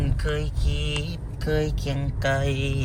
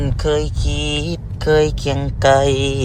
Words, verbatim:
เคยคิดเคยเคียงไกล